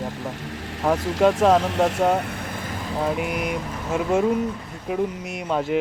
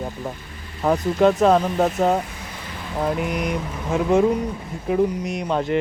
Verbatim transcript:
आपला हा सुखाचा आनंदाचा आणि भरभरून इकडून मी माझे